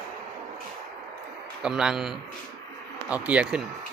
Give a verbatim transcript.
กำลังเอาเกียร์ขึ้น